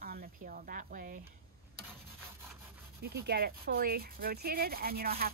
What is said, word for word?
on the peel. That way you could get it fully rotated and you don't have